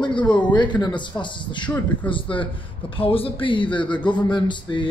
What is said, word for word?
I think they were awakening as fast as they should, because the, the powers that be, the, the government, the